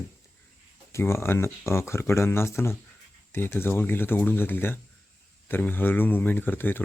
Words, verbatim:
किंवा अन्न खरकड अन्न असतं ना ते इथं जवळ गेलं तर उडून जातील त्या. तर मी हळूहळू मुवमेंट करतो आहे थोडं.